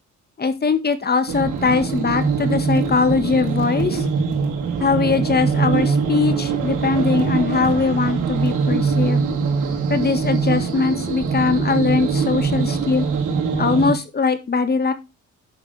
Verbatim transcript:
I think it also ties back to the psychology of voice, how we adjust our speech depending on how we want to be perceived. But these adjustments become a learned social skill, almost like body luck.